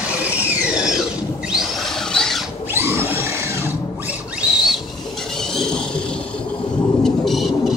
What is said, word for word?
(no speech)